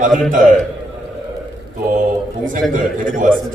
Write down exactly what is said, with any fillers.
아들, 딸, 또 동생들 데리고 왔습니다.